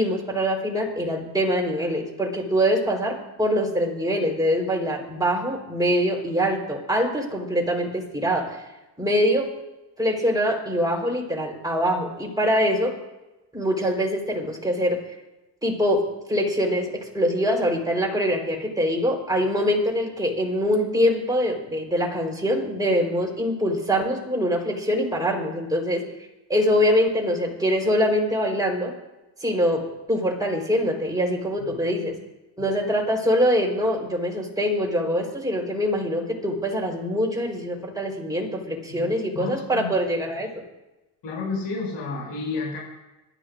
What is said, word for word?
para la final era tema de niveles, porque tú debes pasar por los tres niveles, debes bailar bajo, medio y alto. Alto es completamente estirado, medio flexionado y bajo literal abajo. Y para eso muchas veces tenemos que hacer tipo flexiones explosivas. Ahorita en la coreografía que te digo, hay un momento en el que en un tiempo de, de, de la canción debemos impulsarnos con una flexión y pararnos. Entonces eso obviamente no se adquiere solamente bailando, sino tú fortaleciéndote. Y así como tú me dices, no se trata solo de, no, yo me sostengo, yo hago esto, sino que me imagino que tú pues harás mucho ejercicio de fortalecimiento, flexiones y cosas para poder llegar a eso. Claro que sí, o sea, y acá